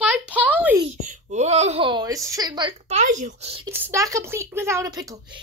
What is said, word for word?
by Polly. Whoa, it's trademarked by you. It's not complete without a pickle.